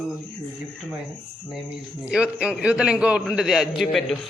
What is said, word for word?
Gift my name is యువతలు ఇంకొకటి ఉంటుంది అది చూపెట్టు.